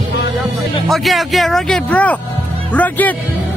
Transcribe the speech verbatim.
Okay, okay, rocket, bro. Rocket.